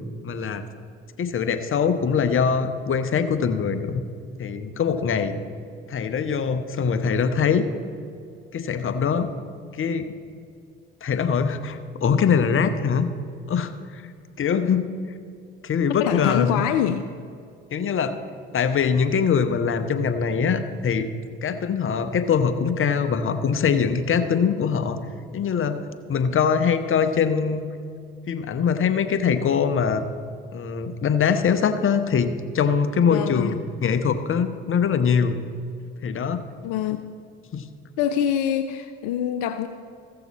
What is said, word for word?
Và là cái sự đẹp xấu cũng là do quan sát của từng người nữa. Thì có một ngày thầy đó vô, xong rồi thầy đó thấy cái sản phẩm đó, cái thầy đó hỏi: "Ủa cái này là rác hả?" Ơ, kiểu kiểu bị bất Nó cẩn thận ngờ. quá nhỉ? Kiểu như là tại vì những cái người mà làm trong ngành này á thì cá tính họ, cái tôi họ cũng cao và họ cũng xây dựng cái cá tính của họ. Giống như là mình coi hay coi trên phim ảnh mà thấy mấy cái thầy cô mà ừm, đanh đá xéo sắc á, thì trong cái môi trường Vâng, nghệ thuật á nó rất là nhiều. Thì đó. vâng. Đôi khi ừm, gặp